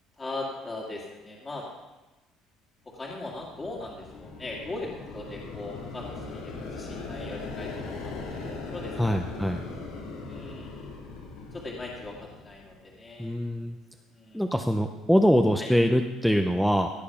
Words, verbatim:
ただですね、まあ、他にもなどうなんでしょうね。どういうところでこう、他の人にでも自信ないを抱えてるのかっていうところですはいね。はい。うーん、ちょっといまいち分かってないのでうーね。ん。うん。なんかその、おどおどしはい。ているっていうのは